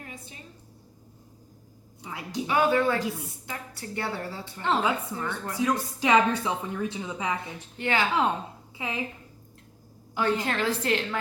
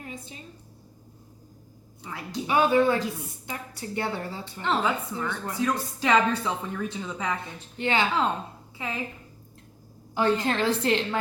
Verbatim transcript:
Interesting. My gimme. Oh, they're like gimme. stuck together. That's right. Oh, that's smart. So you don't stab yourself when you reach into the package. Yeah. Oh, okay. Oh, you yeah. can't really see it in my